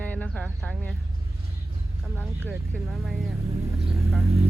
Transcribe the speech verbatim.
ไงนะคะทางเนี้ยกำลังเกิดขึ้นมาใหม่อย่างนี้นะคะ